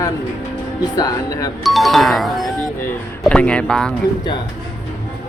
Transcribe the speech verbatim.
ด้านอีสานนะครับค่ะดีเองเป็นไงบ้างเพิ่งจะ